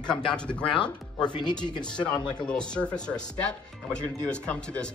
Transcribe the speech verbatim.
come down to the ground, or if you need to, you can sit on like a little surface or a step. And what you're gonna do is come to this